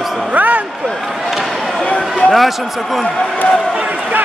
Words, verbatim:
Ранку! десять секунд.